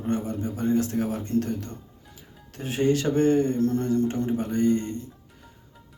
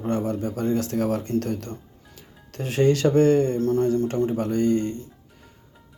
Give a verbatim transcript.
আবার ব্যাপারীর কাছ থেকে আবার কিনতে হতো। তো সেই হিসাবে মনে হয় যে মোটামুটি ভালোই